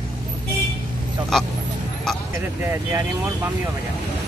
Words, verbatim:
এটা দেয়ানি মোড় বামিয়া বাজার।